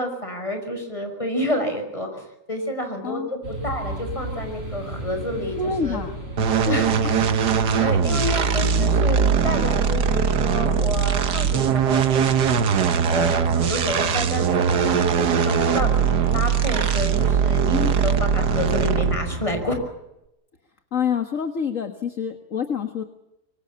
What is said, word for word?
反而就是会越来越多。所以现在很多都不哦。带了，就放在那个盒子里，就是对的。对，另一样东西是不带的原因，比如说我上学时候就是，呃，很多时候待在宿舍里面，就是不知道怎么搭配，所以就是一直都放在盒子里没拿出来过。哎呀，说到这个，其实我想说